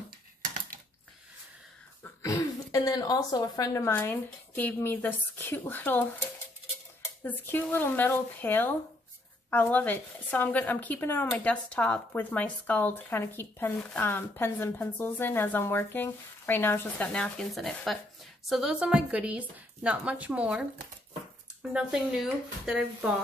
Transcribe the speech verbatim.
And then also a friend of mine gave me this cute little, this cute little metal pail. I love it. So I'm gonna, I'm keeping it on my desktop with my skull to kind of keep pen, um, pens and pencils in as I'm working. Right now it's just got napkins in it. But so those are my goodies. Not much more. Nothing new that I've bought.